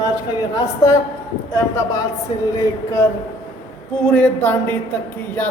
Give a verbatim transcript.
आज का ये रास्ता अहमदाबाद से लेकर पूरे दांडी तक की यात्रा